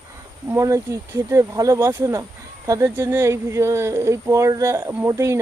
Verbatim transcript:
মনে কি খেতে ভালোবাসে না, তাদের জন্য এই ভিডিও এই পরোটা মোটেই না।